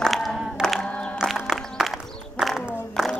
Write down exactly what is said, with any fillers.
la la.